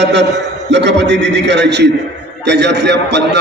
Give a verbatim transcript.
लखपती निधी करायची, त्याच्यातल्या पन्नास